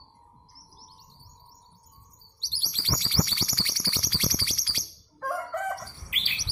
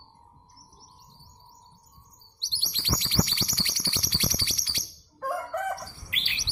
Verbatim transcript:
(no speech)